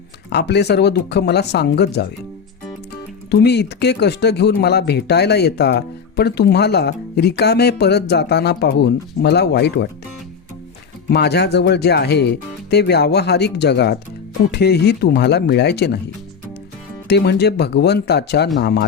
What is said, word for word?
आपले सर्व दुःख मला सांगत जावे. तुम्ही इतके कष्ट घेऊन मला भेटायला येता, पण तुम्हाला रिकामे परत जाताना पाहून मला वाईट वाटते. माझ्याजवळ जे आहे ते व्यावहारिक जगात कुठेही तुम्हाला मिळायचे नाही, ते म्हणजे भगवंताच्या नामाचे